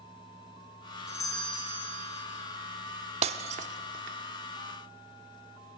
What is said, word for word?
(no speech)